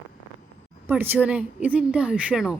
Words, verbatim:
പഠിച്ചോനെ, ഇതിൻ്റെ ആവശ്യമാണോ?